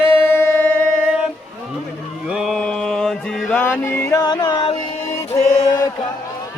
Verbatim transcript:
Yonzi vanira na viteka